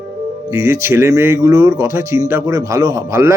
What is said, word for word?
নিজের ছেলে মেয়েগুলোর কথা চিন্তা করে ভালো ভাল লাগে